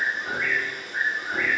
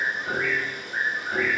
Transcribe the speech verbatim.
(no speech)